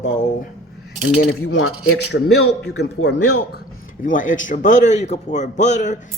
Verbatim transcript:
bowl. And then if you want extra milk, you can pour milk. If you want extra butter, you can pour butter.